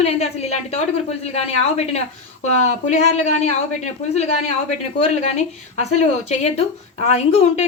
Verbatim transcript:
అసలు ఇలాంటి తోటకూర పులుసులు కానీ, ఆవు పెట్టిన పులిహారలు కానీ, ఆవు పెట్టిన పులుసులు కానీ, ఆవు పెట్టిన కూరలు కానీ అసలు చెయ్యొద్దు. ఆ ఇంగు ఉంటే